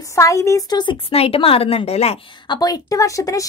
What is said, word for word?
Five is to സിക്സിനായിട്ട് മാറുന്നുണ്ട് അല്ലേ. അപ്പോൾ എട്ട് വർഷത്തിന്